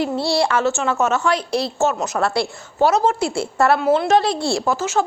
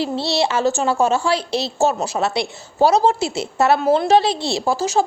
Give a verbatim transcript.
নিয়ে আলোচনা করা হয় এই কর্মশালাতে। পরবর্তীতে তারা মণ্ডলে গিয়ে পথসভা